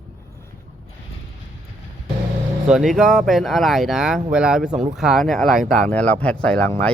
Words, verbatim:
ส่วนนี้ก็เป็นอะไหล่นะเวลาไปส่งลูกค้าเนี่ยอะไหล่ต่างๆเนี่ยเราแพ็คใส่ลังไม้